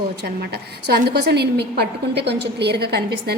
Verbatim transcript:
అనమాట. సో అందుకోసం నేను మీకు పట్టుకుంటే కొంచెం క్లియర్గా కనిపిస్తుంది.